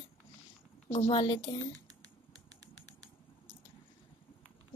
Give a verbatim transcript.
घुमा लेते हैं।